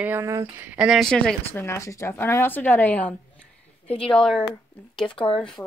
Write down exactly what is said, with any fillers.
on them. And then as soon as I get some nicer stuff. And I also got a um, fifty dollar gift card for